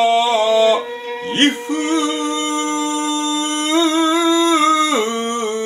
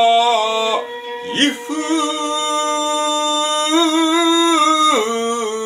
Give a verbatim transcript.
一風